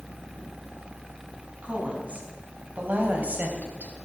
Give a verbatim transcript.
Poems. The lad I sent